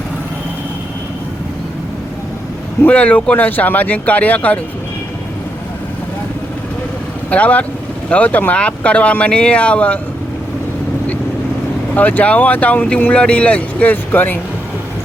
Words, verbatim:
હું એ લોકોને સામાજિક કાર્ય કરું છું, બરાબર. હવે તો માફ કરવામાં નહીં આવે. હવે જાઓ ત્યાં સુધી હું લડી લઈશ કેસ કરી.